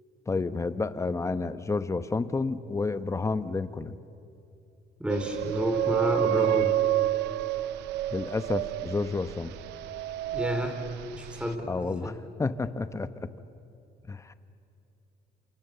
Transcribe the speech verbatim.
طيب هيتبقى معانا جورج واشنطن وابراهام لينكولن. ماشي نروح مع ابراهام. للاسف جورج واشنطن. ياه مش مصدق. اه والله